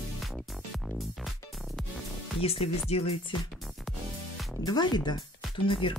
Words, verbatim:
Если вы сделаете два ряда, то наверх